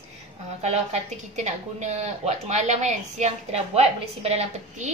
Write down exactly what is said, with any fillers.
Uh, kalau kata kita nak guna waktu malam kan, siang kita dah buat, boleh simpan dalam peti.